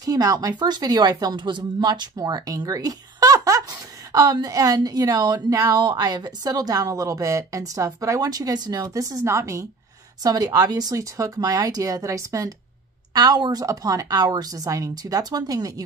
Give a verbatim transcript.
came out, my first video I filmed was much more angry. um, and, you know, now I have settled down a little bit and stuff, but I want you guys to know this is not me. Somebody obviously took my idea that I spent hours upon hours designing to. That's one thing that you